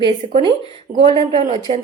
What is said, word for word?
వేసుకొని golden brown వచ్చేంత